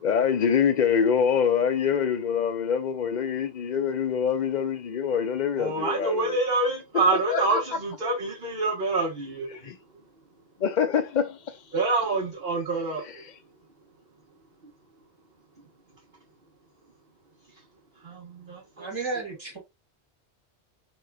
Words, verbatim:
Ay, jadi kayak gue, ay, ya baru soal bela, pokoknya lagi dia baru soal bela, baru juga baru lagi. Oh, ay, no puede ir a ver, claro, ya hoş sultan bir de ya beraber diyor. Beraber Ankara. Amin hadi çok.